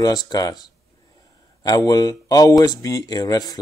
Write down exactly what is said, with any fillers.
cars. I will always be a red flag.